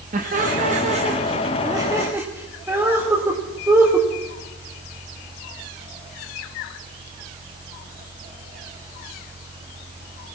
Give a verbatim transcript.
(no speech)